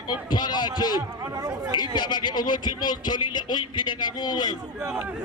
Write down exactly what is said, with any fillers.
umphakathi indaba ke ukuthi mozitholile uyiphinda ngakuwe